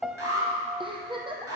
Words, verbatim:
(no speech)